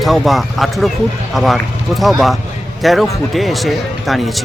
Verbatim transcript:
কোথাও বা আঠেরো ফুট, আবার কোথাও বা তেরো ফুটে এসে দাঁড়িয়েছে।